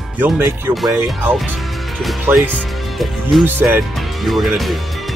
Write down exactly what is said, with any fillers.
you'll make your way out to the place that you said you were going to do.